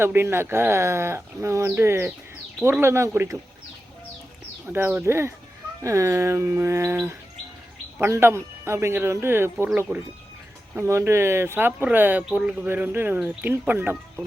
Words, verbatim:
அப்படின்னாக்கா நம்ம வந்து பொருளை தான் குறிக்கும். அதாவது பண்டம் அப்படிங்கிறது வந்து பொருளை குறிக்கும். நம்ம வந்து சாப்பிட்ற பொருளுக்கு பேர் வந்து தின்பண்டம்.